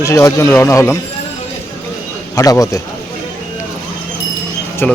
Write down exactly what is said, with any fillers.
যাওয়ার জন্য রওনা হলাম হাঁটা পথে।